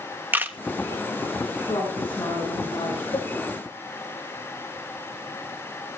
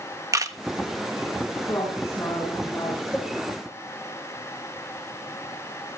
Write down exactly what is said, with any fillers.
Well, it's not enough.